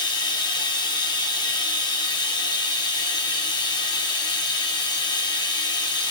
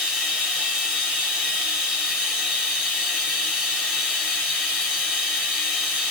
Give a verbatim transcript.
(no speech)